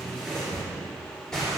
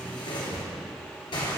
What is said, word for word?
(no speech)